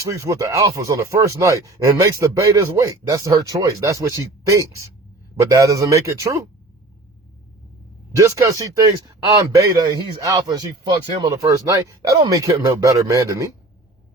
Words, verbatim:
sleeps with the alphas on the first night and makes the betas wait. That's her choice. That's what she thinks. But that doesn't make it true. Just because she thinks I'm beta and he's alpha and she fucks him on the first night, that don't make him a better man than me.